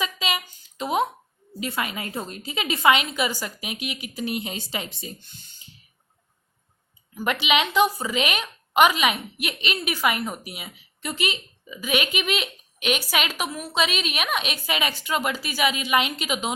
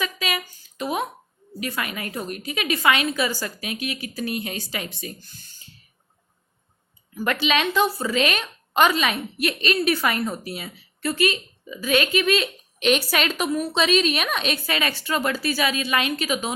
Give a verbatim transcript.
सकते हैं तो वो डिफाइनाइट होगी, ठीक है, डिफाइन कर सकते हैं कि ये कितनी है इस टाइप से। बट लेंथ ऑफ रे और लाइन ये इनडिफाइन होती हैं, क्योंकि रे की भी एक साइड तो मूव कर ही रही है ना, एक साइड एक्स्ट्रा बढ़ती जा रही है, लाइन की तो दोनों